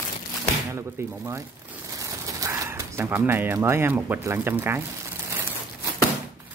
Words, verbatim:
Hello Kitty mẫu mới. Sản phẩm này mới ha, một bịch là một trăm cái.